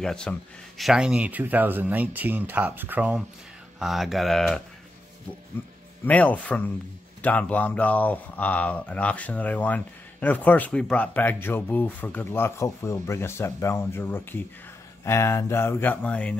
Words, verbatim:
We got some shiny two thousand nineteen Topps Chrome. I uh, got a mail from Don Blomdahl, uh, an auction that I won. And of course, we brought back Joe Boo for good luck. Hopefully, he'll bring us that Bellinger rookie. And uh, we got my